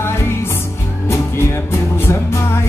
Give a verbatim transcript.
porque é menos é mais.